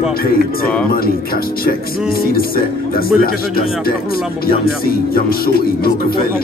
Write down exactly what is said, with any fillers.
Pay, take money, cash checks. You see the set, that's Lash, that's Dex. Young C, young Shorty, Milk and Valley.